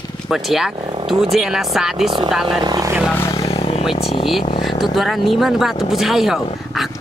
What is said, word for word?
पठिया तू जे ना शादीशुदा लड़की के लड़का घूमे छी तो तोरा नीमन बात बुझाई हो आ